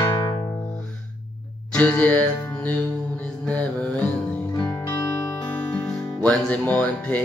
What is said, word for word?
Tuesday afternoon is never ending. Wednesday morning pay